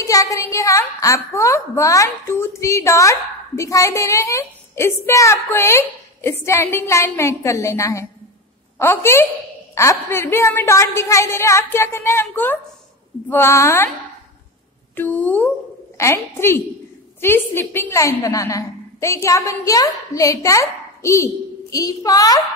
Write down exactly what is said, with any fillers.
क्या करेंगे हम, आपको वन टू थ्री डॉट दिखाई दे रहे हैं, इस पे आपको एक स्टैंडिंग लाइन मेक कर लेना है। ओके, आप फिर भी हमें डॉट दिखाई दे रहे हैं, आप क्या करना है हमको one two and three three slipping line बनाना है। तो ये क्या बन गया, लेटर ई, ई फॉर